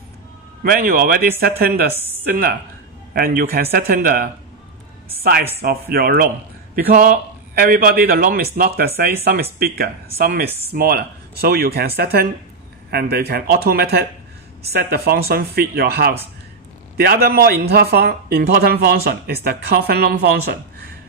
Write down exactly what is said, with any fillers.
When you already setting the signal, and you can setting the size of your room, because everybody the room is not the same. Some is bigger, some is smaller. So you can setting, and they can automatically set the function fit your house. The other more important function is the conference room function.